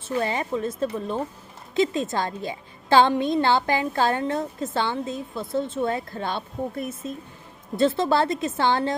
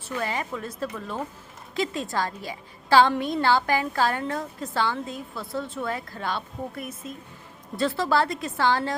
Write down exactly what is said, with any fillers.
ਜੋ ਹੈ ਪੁਲਿਸ ਦੇ ਵੱਲੋਂ ਕੀਤੀ ਜਾ ਰਹੀ ਹੈ। ਤਾਂ ਮੀਂਹ ਨਾ ਪੈਣ ਕਾਰਨ ਕਿਸਾਨ ਦੀ ਫਸਲ ਜੋ ਹੈ ਖਰਾਬ ਹੋ ਗਈ ਸੀ, ਜਿਸ ਤੋਂ ਬਾਅਦ ਕਿਸਾਨ